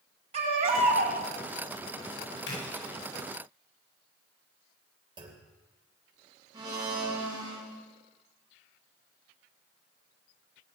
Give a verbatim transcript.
(no speech)